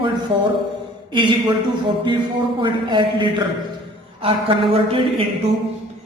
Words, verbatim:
point four is equal to forty-four point eight liter are converted into